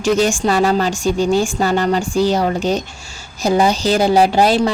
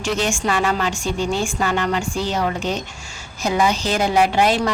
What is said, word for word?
ಗೆ ಸ್ನಾನ ಮಾಡಿಸಿದ್ದೀನಿ. ಸ್ನಾನ ಮಾಡಿಸಿ ಅವಳಿಗೆ ಎಲ್ಲ ಹೇರ್ ಎಲ್ಲ ಡ್ರೈ